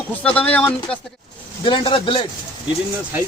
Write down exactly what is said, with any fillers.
খুচরা দামে আমার কাছ থেকে ব্লেন্ডারের ব্লেড বিভিন্ন সাইজ